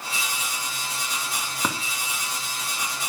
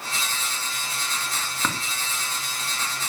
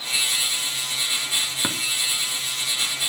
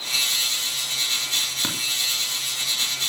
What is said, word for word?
(no speech)